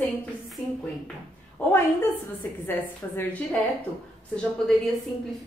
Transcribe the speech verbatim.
seiscentos e cinquenta. Ou ainda, se você quisesse fazer direto, você já poderia simplificar